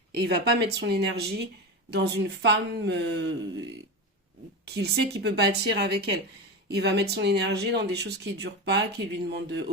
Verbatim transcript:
Et il ne va pas mettre son énergie dans une femme euh, qu'il sait qu'il peut bâtir avec elle. Il va mettre son énergie dans des choses qui ne durent pas, qui lui demandent